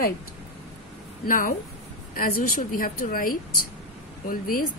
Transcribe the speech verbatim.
Right. Now, as usual, we have to write always